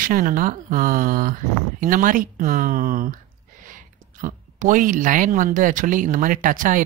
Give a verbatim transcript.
விஷயம் என்னென்னா, இந்த மாதிரி போய் லைன் வந்து ஆக்சுவலி இந்த மாதிரி டச் ஆகி